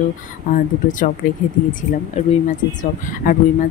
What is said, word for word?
দুটো চপ রেখে দিয়েছিলাম, রুই মাছের চপ। আর রুই মাছ